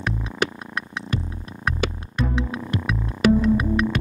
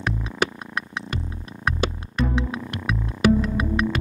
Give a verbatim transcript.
(no speech)